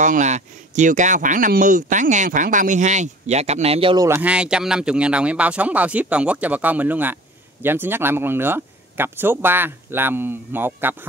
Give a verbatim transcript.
Con là chiều cao khoảng năm mươi, tán ngang khoảng ba mươi hai. Dạ cặp này em giao lưu là hai trăm năm mươi ngàn đồng, em bao sống bao ship toàn quốc cho bà con mình luôn ạ. À. Dạ em xin nhắc lại một lần nữa, cặp số ba là một cặp